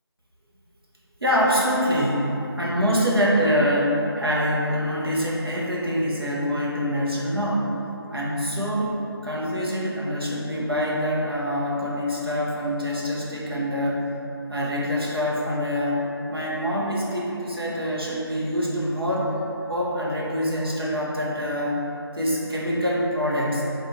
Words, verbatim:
Yeah, absolutely. And most of that, uh, have you noticed that everything is uh, going to natural now? I'm so confused and uh, should we buy that uh, organic stuff and just a stick and uh, uh, regular stuff and uh, my mom is keeping to said uh, should be used to more hope and reduce instead of that uh, this chemical products.